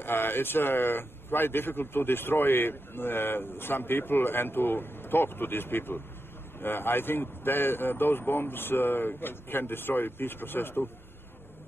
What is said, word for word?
Uh, it's uh, quite difficult to destroy uh, some people and to talk to these people. Uh, I think they, uh, those bombs uh, can destroy the peace process too.